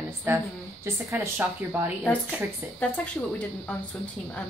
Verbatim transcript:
kind of stuff, mm-hmm. just to kind of shock your body, and that's it tricks it. That's actually what we did on swim team. Um,